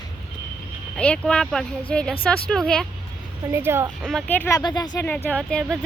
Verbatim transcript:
એક વાં પણ છે, જોઈ લો સસલું છે. અને જો આમાં કેટલા બધા છે ને, જો અત્યારે બધા